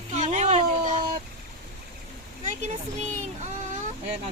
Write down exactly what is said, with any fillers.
Cute! I want to do that. Like in a swing. Aww. Ayan,